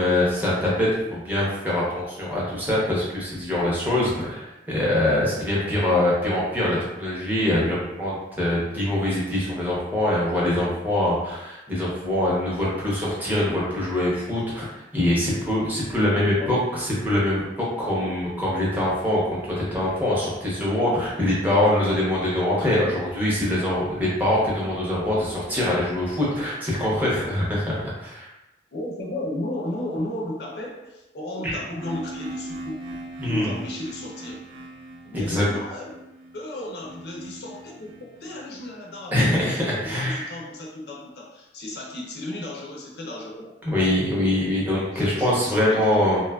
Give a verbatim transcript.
Euh, c'est un tapette, il faut bien faire attention à tout ça parce que c'est ce genre de choses. Euh, ça devient pire, euh, pire en pire. La technologie, elle vient prendre euh, dix mauvaises idées sur les enfants et on voit les enfants, les enfants euh, ne veulent plus sortir, ils ne veulent plus jouer au foot. Et c'est plus, c'est plus la même époque, c'est plus la même époque comme quand j'étais enfant, comme toi t'étais enfant, on sortait souvent et les parents nous ont demandé de rentrer. Aujourd'hui, c'est les, en- les parents qui demandent aux enfants de sortir, aller jouer au foot. C'est le contraire. Oh, ça va, non, non, non, on nous tapait, on nous tapait, on nous criait dessus pour pour nous Hmm. empêcher de sortir. Mais c'est pas Exact. normal. Eux, on a envie de leur dire, sortez, sortez, allez jouer là-dedans, avec vos amis, avec vos écrans, tout ça, tout le temps, tout le temps. C'est ça qui est, c'est devenu dangereux, c'est très dangereux. Oui, oui, oui. Donc, je pense vraiment.